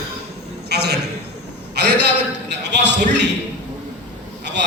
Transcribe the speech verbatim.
காசு கட்டு அதே தான் அப்பா சொல்லி